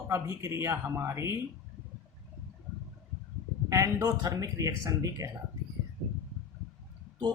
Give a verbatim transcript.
अभिक्रिया हमारी endothermic reaction भी कहलाती है। तो